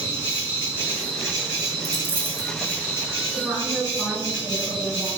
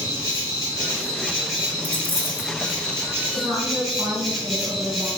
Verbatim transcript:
So I'm going to pause the video over that.